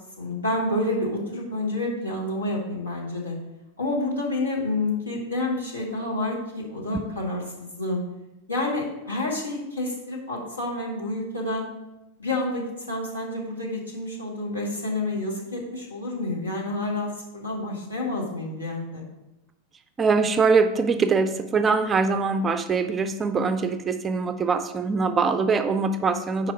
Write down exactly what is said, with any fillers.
Haklısın. Ben böyle bir oturup önce bir planlama yapayım bence de. Ama burada beni, ımm, kilitleyen bir şey daha var ki o da kararsızlığım. Yani her şeyi kestirip atsam ve bu ülkeden bir anda gitsem sence burada geçirmiş olduğum beş seneme yazık etmiş olur muyum? Yani hâlâ sıfırdan başlayamaz mıyım bir yerde? Eee, şöyle, tabii ki de sıfırdan her zaman başlayabilirsin. Bu öncelikle senin motivasyonuna bağlı ve o motivasyonu da